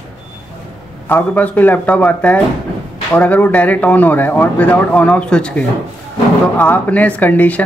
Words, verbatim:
आपके पास कोई लैपटॉप आता है और अगर वो डायरेक्ट ऑन हो रहा है और विदाउट ऑन ऑफ स्विच के, तो आपने इस कंडीशन